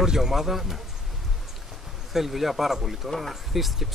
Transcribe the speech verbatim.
Καινούργια ομάδα. Ναι. Θέλει δουλειά πάρα πολύ τώρα. Χτίστηκε